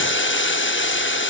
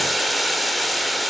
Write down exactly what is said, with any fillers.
(no speech)